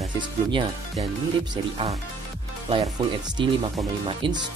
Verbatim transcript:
generasi sebelumnya dan mirip seri A. Layar Full H D lima koma lima inch